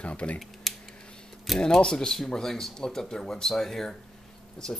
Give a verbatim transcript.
company. And also just a few more things. Looked up their website here. It's a